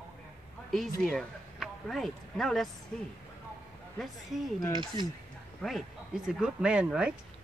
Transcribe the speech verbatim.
easier. Right. Now let's see. Let's see this. Uh, see. Right. It's a good man, right?